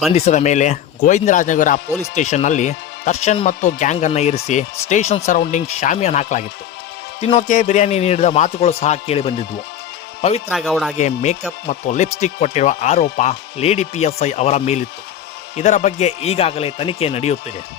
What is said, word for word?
ಬಂಧಿಸಿದ ಮೇಲೆ ಗೋವಿಂದರಾಜನಗರ ಪೊಲೀಸ್ ಸ್ಟೇಷನ್ನಲ್ಲಿ ದರ್ಶನ್ ಮತ್ತು ಗ್ಯಾಂಗನ್ನು ಇರಿಸಿ ಸ್ಟೇಷನ್ ಸರೌಂಡಿಂಗ್ ಶಾಮಿಯಾನ ಹಾಕಲಾಗಿತ್ತು. ತಿನ್ನೋಕೆ ಬಿರಿಯಾನಿ ನೀಡಿದ ಮಾತುಗಳು ಸಹ ಕೇಳಿ ಬಂದಿದ್ವು. ಪವಿತ್ರ ಗೌಡಗೆ ಮೇಕಪ್ ಮತ್ತು ಲಿಪ್ಸ್ಟಿಕ್ ಕೊಟ್ಟಿರುವ ಆರೋಪ ಲೇಡಿ ಪಿ ಎಸ್ ಐ ಅವರ ಮೇಲಿತ್ತು. ಇದರ ಬಗ್ಗೆ ಈಗಾಗಲೇ ತನಿಖೆ ನಡೆಯುತ್ತಿದೆ.